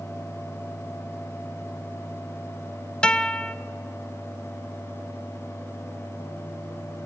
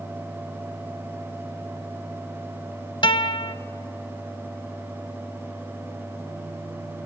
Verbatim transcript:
(no speech)